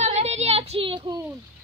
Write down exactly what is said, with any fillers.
আছি এখন।